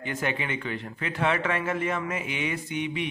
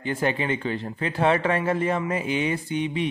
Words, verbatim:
ये second equation. फिर third triangle लिया हमने ए सी बी,